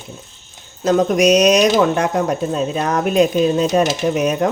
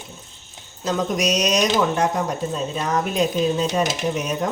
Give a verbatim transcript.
നമുക്ക് വേഗം ഉണ്ടാക്കാൻ പറ്റുന്നത്. രാവിലെയൊക്കെ എഴുന്നേറ്റാലൊക്കെ വേഗം